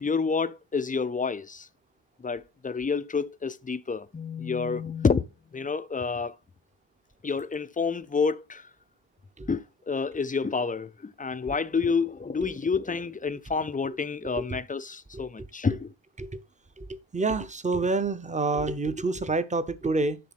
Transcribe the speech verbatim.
Your what is your voice, but the real truth is deeper. Your, you know, uh, your informed vote uh, is your power. And why do you do you think informed voting uh, matters so much? Yeah, so well, uh, you choose the right topic today.